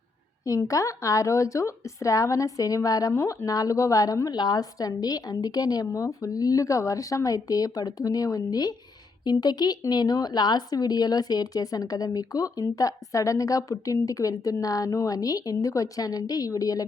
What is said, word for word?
ఇంకా ఆ రోజు శ్రావణ శనివారము నాలుగో వారము లాస్ట్ అండి. అందుకేనేమో ఫుల్గా వర్షం అయితే పడుతూనే ఉంది. ఇంతకీ నేను లాస్ట్ వీడియోలో షేర్ చేశాను కదా మీకు, ఇంత సడన్గా పుట్టింటికి వెళ్తున్నాను అని. ఎందుకు వచ్చానంటే ఈ వీడియోలో